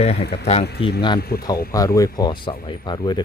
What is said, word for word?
ให้กับทางทีมงานผู้เฒ่าพารวยพอสวัยพารวย